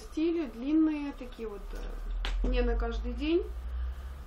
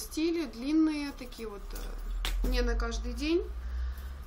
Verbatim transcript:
Стили длинные, такие вот, не на каждый день.